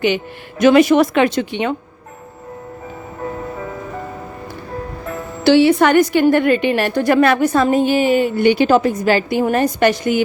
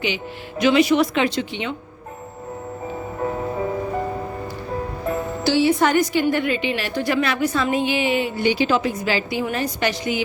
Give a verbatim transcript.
के जो मैं शोज कर चुकी हूँ। तो ये सारे इसके अंदर रिटन है। तो जब मैं आपके सामने ये लेके टॉपिक्स बैठती हूँ ना, स्पेशली